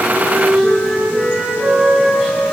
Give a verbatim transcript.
(no speech)